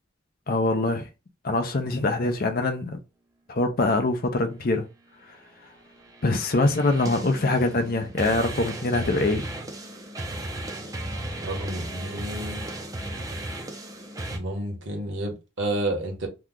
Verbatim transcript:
اه والله، انا اصلا نسيت احداثه يعني. انا الحوار بقى له فتره كبيره. بس مثلا لو هنقول في حاجه تانية، يا رقم اتنين هتبقى ايه؟ رقم اتنين ممكن يبقى انت